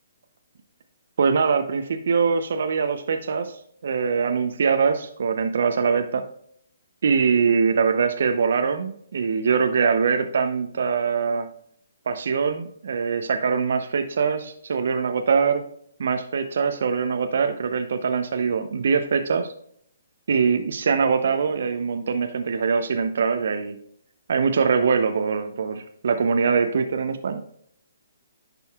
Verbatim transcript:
Pues nada, al principio solo había dos fechas eh, anunciadas con entradas a la venta y la verdad es que volaron y yo creo que al ver tanta pasión eh, sacaron más fechas, se volvieron a agotar, más fechas, se volvieron a agotar. Creo que en total han salido diez fechas y se han agotado y hay un montón de gente que se ha quedado sin entradas y hay, hay mucho revuelo por, por la comunidad de Twitter en España.